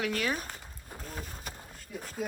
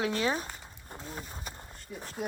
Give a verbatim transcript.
Nie?